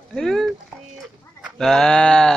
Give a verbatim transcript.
Ba.